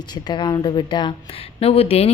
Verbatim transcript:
చిత్తగా ఉండు బిడ్డ, నువ్వు దేని